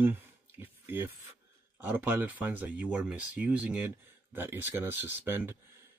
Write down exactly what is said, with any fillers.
if, if Autopilot finds that you are misusing it, that it's going to suspend